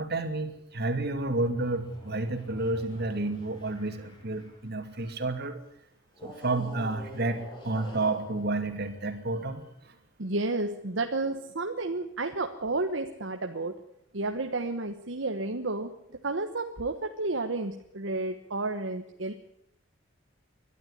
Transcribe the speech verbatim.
Tell me, have you ever wondered why the colors in the rainbow always appear in a fixed order? So, from uh, red on top to violet at that bottom? Yes, that is something I have always thought about. Every time I see a rainbow, the colors are perfectly arranged red, orange, yellow,